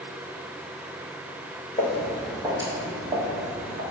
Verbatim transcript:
(no speech)